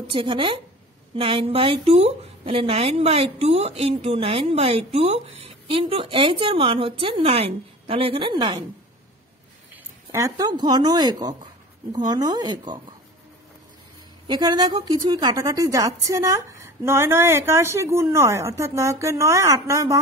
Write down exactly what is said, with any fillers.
হচ্ছে এখানে nine by two, তাহলে nine by two into nine by two into H এর মান হচ্ছে নাইন, তাহলে এখানে নাইন। এত ঘন একক, ঘন একক। এখানে দেখো কিছুই কাটাকাটি যাচ্ছে না, নয় নয় একাশি গুণ নয় অর্থাৎ নয়কে নয়, আট নয়